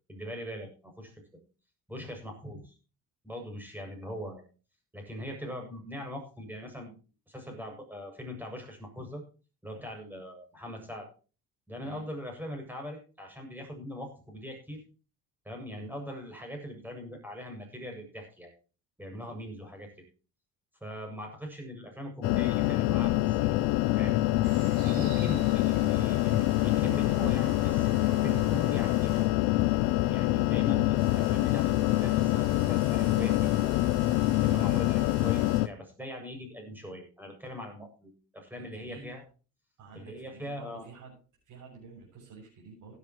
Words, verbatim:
اللي بالي بالك ما فيهوش فكره. بوشكاش محفوظ برضه مش يعني اللي هو، لكن هي بتبقى مبنيه على مواقف كوميديه. يعني مثلا المسلسل بتاع آه، فيلم بتاع بوشكاش محفوظ ده، اللي هو بتاع ال- آه، محمد سعد، ده من افضل الافلام اللي اتعملت عشان بياخد منه مواقف كوميديه كتير. تمام، يعني من افضل الحاجات اللي بيتعمل عليها ماتيريال للضحك يعني، بيعملوها ميمز وحاجات كده. فما اعتقدش ان الافلام الكوميديه يجي فيها معاها فاهم. وفي في في في كلمه هو يعني فيلم كوميدي على فكره، يعني دايما الافلام بتاعت الكوميديا بتبقى كويس جدا، بتبقى معموله بشكل كويس وبتاع. بس ده يعني يجي قديم شويه. انا بتكلم على الم- الافلام اللي هي في فيها، اللي عندك في هي فيها جديد برضه، في آه، حد في حد بيعمل القصه دي في جديد برضه.